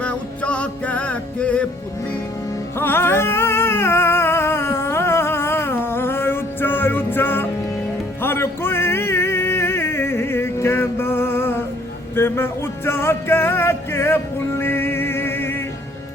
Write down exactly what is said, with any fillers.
ਮੈਂ ਉੱਚਾ ਕਹਿ ਕੇ ਭੁੱਲੀ ਹਾਂ ਉੱਚਾ ਉੱਚਾ ਹਰ ਕੋਈ ਕਹਿੰਦਾ ਤੇ ਮੈਂ ਉੱਚਾ ਕਹਿ ਕੇ ਭੁੱਲੀ